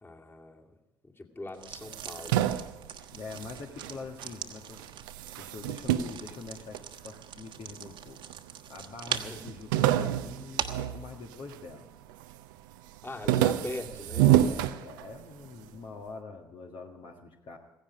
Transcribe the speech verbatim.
Ah, de pro lado de São Paulo. É, mais aqui pro lado aqui. Deixa eu, deixa eu, deixa eu nessa aqui, posso me perder um pouco. A barra do Juca é um pouco mais depois dela. Ah, ela tá perto, né? É, uma hora, duas horas no máximo de carro.